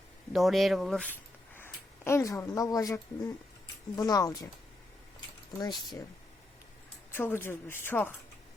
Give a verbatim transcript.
Doğru yeri bulursun. En sonunda bulacaktım. Bunu alacağım. Bunu istiyorum. Çok ucuzmuş. Çok.